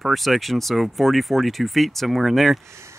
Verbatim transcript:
per section, so forty, forty-two feet, somewhere in there.